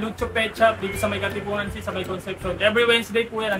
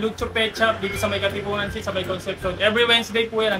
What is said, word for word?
Lucho Pet Shop dito sa may Katipunan Street, sa may Concepcion. Every Wednesday po yan.